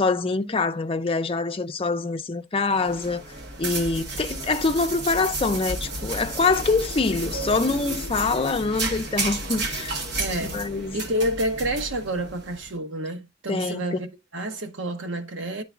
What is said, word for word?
sozinho em casa, né? Vai viajar, deixa ele sozinho assim em casa. E tem- é tudo uma preparação, né? Tipo, é quase que um filho, só não fala, anda e tal. É. E Mas tem até creche agora para cachorro, né? Então você tem, vai tem. ver lá, você coloca na creche